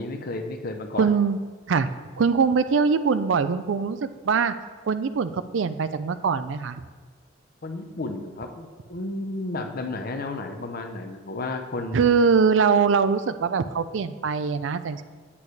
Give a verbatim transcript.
ไม่เคยไม่เคยมาก่อนค่ะคุณคุงไปเที่ยวญี่ปุ่นบ่อยคุณคุงรู้สึกว่าคนญี่ปุ่นเขาเปลี่ยนไปจากเมื่อก่อนไหมคะคนญี่ปุ่นครับแบบแบบไหนแนวไหนประมาณไหนเพราะว่าคนคือเราเรารู้สึกว่าแบบเขาเปลี่ยนไปนะจาก